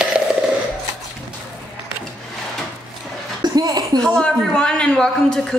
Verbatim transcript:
Hello everyone and welcome to Cooking